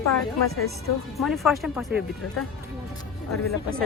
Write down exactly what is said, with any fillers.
पार्कमा छ यस्तो। म नि फर्स्ट टाइम पसेको भित्र त, अरू बेला पसेर